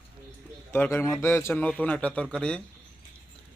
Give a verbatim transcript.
তরকারির মধ্যে হচ্ছে নতুন একটা তরকারি